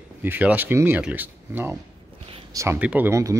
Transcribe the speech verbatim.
if you're asking me at least. Now, some people, they want to